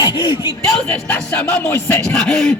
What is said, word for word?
que Deus está chamando Moisés.